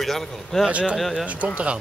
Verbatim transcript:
Dadelijk al. Ja, ja, ja, ja. Ze komt eraan.